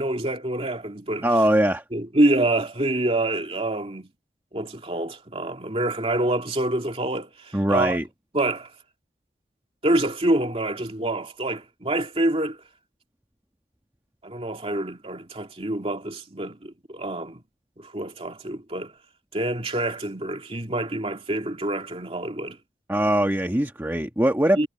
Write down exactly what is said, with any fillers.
know exactly what happens, but oh yeah, the uh, the uh, um, what's it called? Um, American Idol episode, as I call it. Right. Uh, but there's a few of them that I just loved. Like my favorite. I don't know if I already already talked to you about this, but um, who I've talked to, but Dan Trachtenberg, he might be my favorite director in Hollywood. Oh yeah, he's great. What what? He,